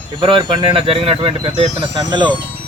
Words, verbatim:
ఫిబ్రవరి పన్నెండున జరిగినటువంటి పెద్ద ఎత్తున సమ్మెలో